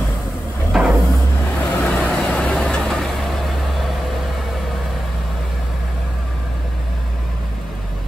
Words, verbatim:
(no speech)